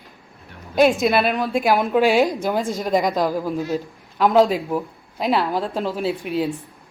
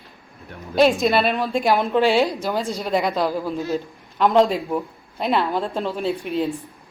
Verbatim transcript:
এই চেনারের মধ্যে কেমন করে জমেছে সেটা দেখাতে হবে বন্ধুদের, আমরাও দেখবো, তাই না? আমাদের তো নতুন এক্সপিরিয়েন্স।